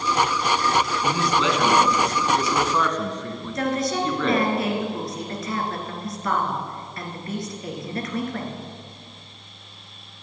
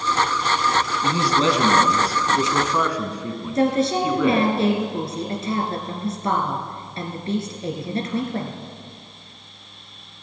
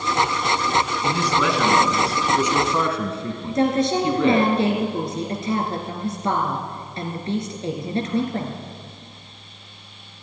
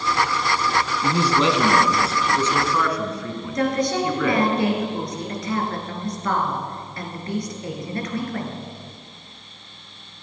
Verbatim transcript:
In these legend moments, which were far from frequent, So the he shepherd read, man gave Uzi a tablet from his bag, and the beast ate in a twinkling.